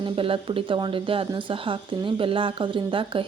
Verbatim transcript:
ಬೆಲ್ಲದ ಪುಡಿ ತೊಗೊಂಡಿದ್ದೆ ಅದನ್ನು ಸಹ ಹಾಕ್ತೀನಿ. ಬೆಲ್ಲ ಹಾಕೋದ್ರಿಂದ ಕಹಿ